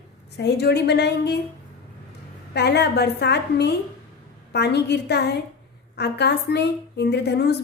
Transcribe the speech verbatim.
सही जोड़ी बनाएंगे। पहला, बरसात में पानी गिरता है, आकाश में इंद्रधनुष